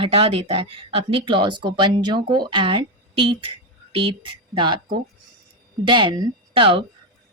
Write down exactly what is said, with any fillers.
हटा देता है अपनी क्लॉज को, पंजों को, एंड टीथ टीथ दांत को। देन तब